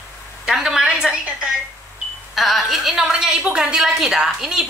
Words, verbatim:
Kan kemarin saya uh, ini nomornya ibu ganti lagi dah. Ini ibu